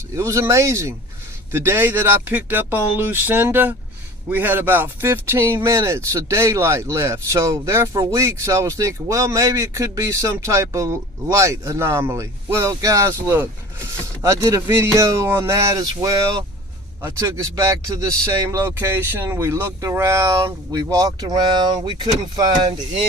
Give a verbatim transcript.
It was amazing. The day that I picked up on Lucinda, we had about fifteen minutes of daylight left. So there for weeks I was thinking, well, maybe it could be some type of light anomaly. Well, guys, look, I did a video on that as well. I took us back to this same location. We looked around, we walked around, we couldn't find any